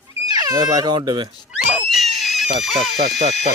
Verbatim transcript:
পায়খানা দেবে থাক থাক থাক থাক থাক